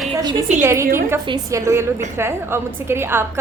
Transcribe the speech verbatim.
TV से कह रही थी इनका फेस येलो येलो दिख रहा है और मुझसे कह रही आपका